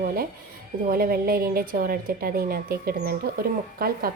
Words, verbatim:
പോലെ ഇതുപോലെ വെള്ളരിൻ്റെ ചോറെടുത്തിട്ട് അത് ഇതിനകത്തേക്ക് ഇടുന്നുണ്ട്. ഒരു മുക്കാൽ കപ്പ്